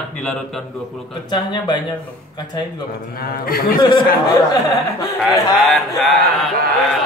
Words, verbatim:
dilarutkan dua puluh kali. Pecahnya banyak dong. Kacanya juga karena pecah.